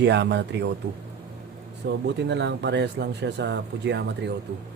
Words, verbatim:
Fujiyama three oh two. So buti na lang parehas lang siya sa Fujiyama three oh two.